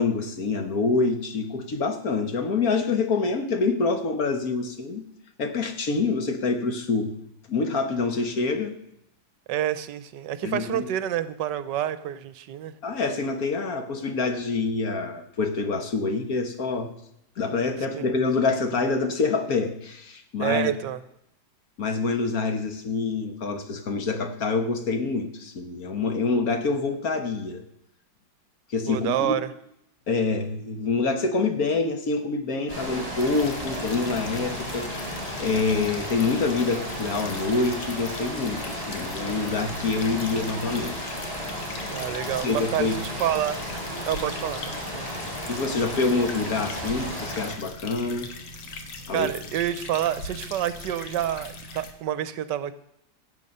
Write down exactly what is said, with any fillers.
assim, à noite, curti bastante. É uma viagem que eu recomendo, que é bem próximo ao Brasil, assim. É pertinho, você que tá aí pro sul, muito rapidão você chega. É, sim, sim. Aqui faz fronteira, né, com o Paraguai, com a Argentina. Ah, é, você ainda tem a possibilidade de ir a Puerto Iguaçu aí, que é só. Dá pra ir até, Sim. dependendo do lugar que você tá, ainda dá pra você ir a pé. É, Mas, então. mas Buenos Aires, assim, falando especificamente da capital, eu gostei muito, assim. É, uma, é um lugar que eu voltaria. Porque, assim, Pô, da hora. é um lugar que você come bem, assim, eu comi bem, tava no porto, foi numa época. É, tem muita vida cultural à noite, gostei muito, assim. É um lugar que eu iria novamente. Ah, legal. Você já Mas, cara, deixa eu te foi, falar. Não, pode falar. e você já foi em algum outro lugar, assim, que você acha bacana? Cara, Alô? eu ia te falar, se eu te falar que eu já, tá- uma vez que eu tava